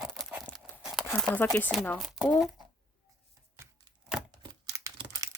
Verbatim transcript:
다 다섯 개씩 나왔고